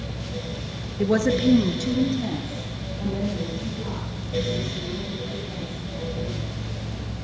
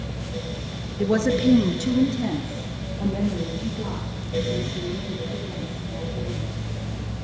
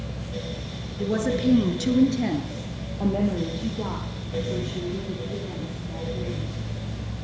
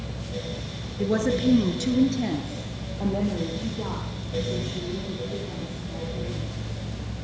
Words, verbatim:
It was a pain too intense, a memory too dark, to face the immediate fate of his small baby.